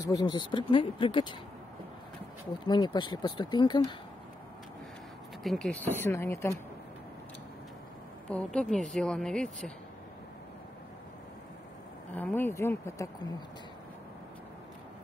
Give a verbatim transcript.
Будем здесь прыгать. Вот мы не пошли по ступенькам. Ступеньки, естественно, они там поудобнее сделаны, видите? А мы идем по такому вот.